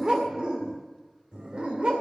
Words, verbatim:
(no speech)